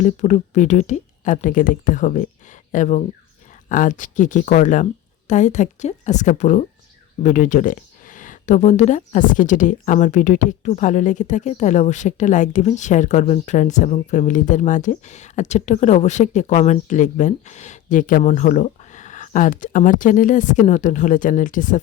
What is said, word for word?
পুরো ভিডিওটি আপনাকে দেখতে হবে এবং আজ কী কী করলাম তাই থাকছে আজকে পুরো ভিডিও জুড়ে। তো বন্ধুরা, আজকে যদি আমার ভিডিওটি একটু ভালো লেগে থাকে তাহলে অবশ্যই একটা লাইক দিবেন, শেয়ার করবেন ফ্রেন্ডস এবং ফ্যামিলিদের মাঝে, আর ছোট্ট করে অবশ্যই একটি কমেন্ট লিখবেন যে কেমন হলো। আর আমার চ্যানেলে আজকে নতুন হলে চ্যানেলটি